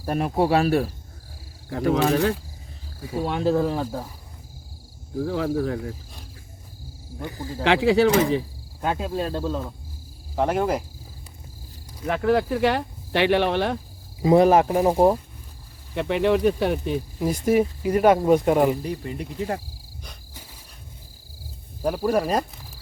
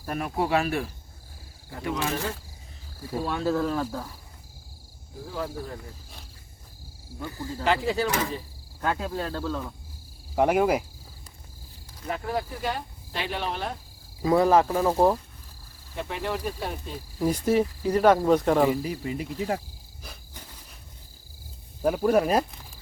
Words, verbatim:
आता नको कांदे आता वांदे इथे वांदे झालं ना आता तुझं वांदे झालं बघ कुठे काठी कशाला पाहिजे काठी आपल्याला डबल लावला काला घेऊ काय लाकडं लागतील का साईडला लावायला मग लाकडं नको त्या पेंड्यावरतीच करायचे निस्ती किती टाक बस करा पेंडी पेंडी किती टाक त्याला पुढे झालं ना